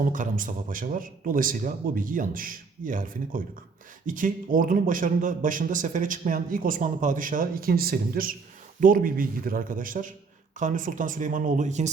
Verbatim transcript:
Kara Mustafa Paşa var. Dolayısıyla bu bilgi yanlış. Y harfini koyduk. iki. Ordunun başarında, başında sefere çıkmayan ilk Osmanlı padişahı ikinci. Selim'dir. Doğru bir bilgidir arkadaşlar. Kanuni Sultan Süleymanoğlu ikinci.